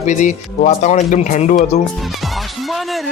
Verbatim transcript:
આપી હતી. વાતાવરણ એકદમ ઠંડુ હતું.